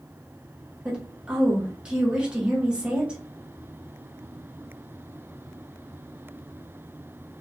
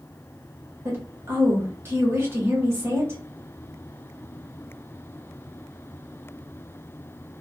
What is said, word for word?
But, oh, do you wish to hear me say it?